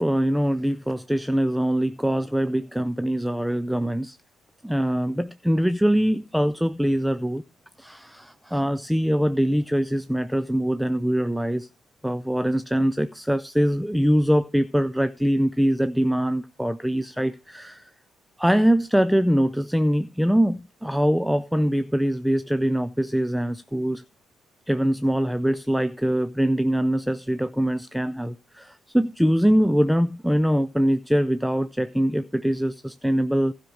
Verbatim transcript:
uh, you know deforestation is only caused by big companies or governments, uh, but individually also plays a role. Uh, see, our daily choices matters more than we realize. Uh, for instance, excessive use of paper directly increase the demand for trees, right? I have started noticing, you know, how often paper is wasted in offices and schools. Even small habits like uh, printing unnecessary documents can help. So choosing wooden, you know, furniture without checking if it is uh, sustainable